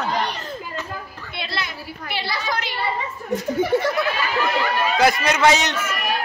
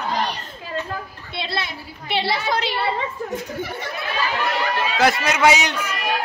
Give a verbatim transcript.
Kerala Kerala sorry Kashmir files